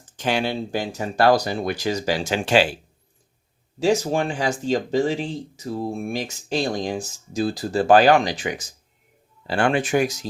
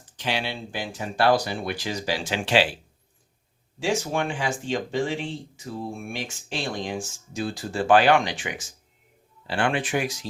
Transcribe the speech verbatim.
Canon Ben ten thousand, which is Ben ten K. This one has the ability to mix aliens due to the Biomnitrix. And Omnitrix, he